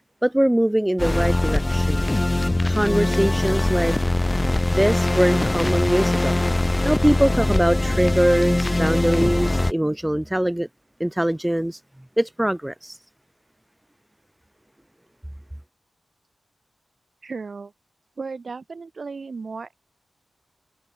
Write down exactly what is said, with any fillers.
but we're moving in the right direction. Conversations like this weren't common years ago. Now people talk about triggers, boundaries, emotional intellig- intelligence. It's progress. True. We're definitely more